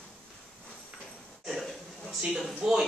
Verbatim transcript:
See the voice.